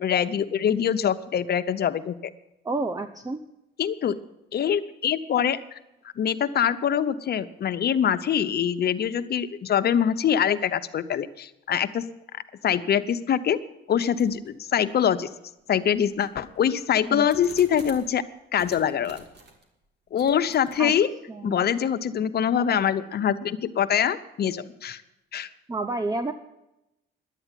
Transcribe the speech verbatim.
Radio radio jockey টাইপের একটা জবে ঢুকে। ও আচ্ছা। কিন্তু এর এরপরে মেয়েটা তারপরেও হচ্ছে মানে এর মাঝেই এই রেডিও জকির জবের মাঝেই আরেকটা কাজ করে ফেলে। আ একটা আ সাইকিয়াট্রিস্ট থাকে, ওর সাথে য সাইকোলজিস্ট, সাইকিয়াট্রিস্ট না, ওই সাইকোলজিস্টই থাকে হচ্ছে কাজল আগারওয়াল। ওর সাথেই আচ্ছা। বলে যে হচ্ছে তুমি কোনোভাবে আমার হাসব্যান্ডকে পটায়া নিয়ে যাও। বাবা! এ আবার